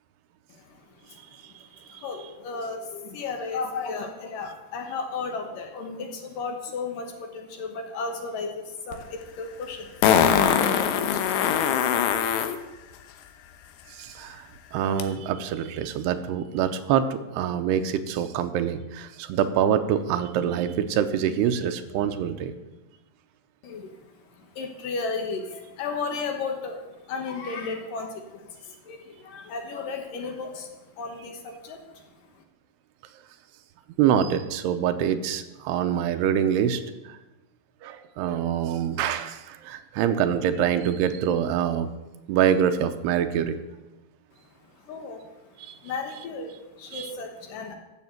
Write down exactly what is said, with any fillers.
Oh, uh, C R I S, yeah, yeah, I have heard of that. It's got so much potential, but also raises some ethical questions. Uh, absolutely. So that that's what uh, makes it so compelling. So the power to alter life itself is a huge responsibility. It really is. I worry about uh, unintended consequences. Have you read any books on the subject? Not it. So, but it's on my reading list. Um, I'm currently trying to get through a biography of Marie Curie. Oh, Marie Curie. She is such an